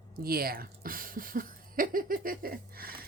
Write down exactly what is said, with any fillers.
Yeah.